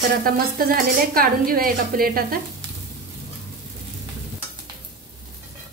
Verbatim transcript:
तर आता मस्त झालेले, काढून घेऊया एका प्लेट आता।